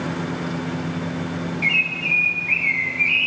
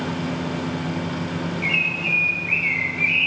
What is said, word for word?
(no speech)